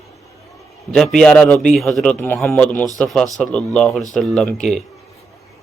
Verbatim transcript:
যা পিয়ারা নবী হযরত মুহাম্মদ মুস্তাফা সাল্লাল্লাহু আলাইহি সাল্লামকে